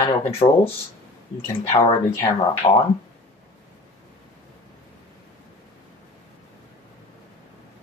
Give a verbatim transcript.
Manual controls, you can power the camera on.